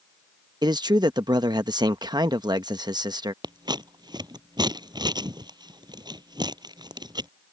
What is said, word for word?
It is true that the brother had the same kind of legs as his sister.